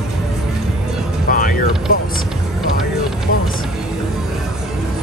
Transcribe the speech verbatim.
Fire boss. Fire boss.